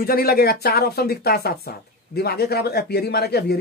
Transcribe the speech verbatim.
नहीं लगेगा, चार ऑप्शन दिखता है साथ साथ, दिमागे खराब, एपियरी मारा क्या